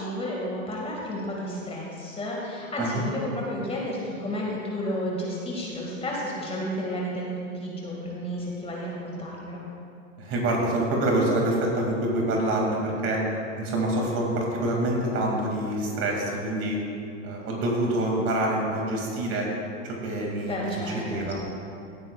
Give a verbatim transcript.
Volevo parlarti un po' di stress, anzi Mh-mh. volevo proprio chiederti com'è che tu lo gestisci lo stress, specialmente nella vita di tutti i giorni, se ti va di raccontarmelo. Eh, guarda, sono proprio la persona perfetta con cui puoi parlarne perché, insomma, soffro particolarmente tanto di stress, quindi, ehm, ho dovuto imparare un po' a gestire ciò che mi mi Perfetto. succedeva.